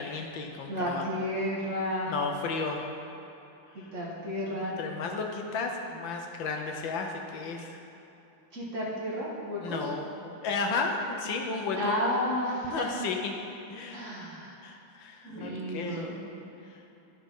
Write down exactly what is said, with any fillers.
caliente, como que La no tierra, no, frío. quitar tierra, Entre más lo quitas, más grande se hace, ¿qué es? quitar tierra, huecos. No. Ajá, sí, un hueco. Ah, Sí. Sí, ¿qué?